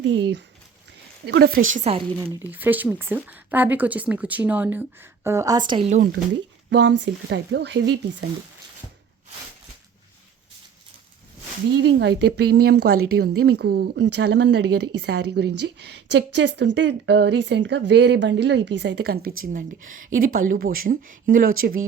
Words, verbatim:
ఇది ఇది కూడా ఫ్రెష్ శారీనండి, ఫ్రెష్ మిక్స్. ఫ్యాబ్రిక్ వచ్చేసి మీకు చినాన్ ఆ స్టైల్లో ఉంటుంది, వామ్ సిల్క్ టైప్లో హెవీ పీస్ అండి. వీవింగ్ అయితే ప్రీమియం క్వాలిటీ ఉంది. మీకు చాలామంది అడిగారు ఈ శారీ గురించి. చెక్ చేస్తుంటే రీసెంట్గా వేరే బండిలో ఈ పీస్ అయితే కనిపించిందండి. ఇది పళ్ళు పోర్షన్. ఇందులో వచ్చే వీ